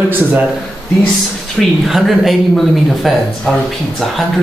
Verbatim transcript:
is that these three one hundred eighty millimeter fans are repeats, one hundred